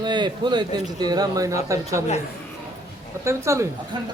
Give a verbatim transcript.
नाही फोन आहे त्यांचे ते रामायण आता बी चालू आहे आता बी चालू आहे